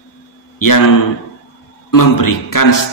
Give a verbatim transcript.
yang memberikan